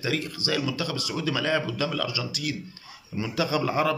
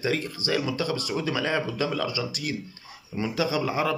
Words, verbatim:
تاريخ زي المنتخب السعودي ما لعب قدام الارجنتين، المنتخب العربي